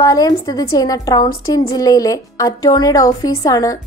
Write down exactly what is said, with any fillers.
ദേവാലയം സ്ഥിതി ചെയ്യുന്ന ട്രൗൺസ്റ്റീൻ ജില്ലയിലെ അറ്റോർണിയുടെ ഓഫീസാണ്